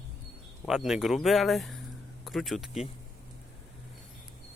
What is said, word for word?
Ładny, gruby, ale króciutki.